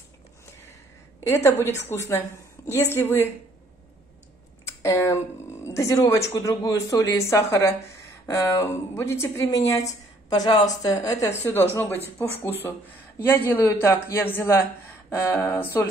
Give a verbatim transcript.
Это будет вкусно. Если вы э, дозировочку другую соли и сахара э, будете применять, пожалуйста, это все должно быть по вкусу. Я делаю так. Я взяла э, соль,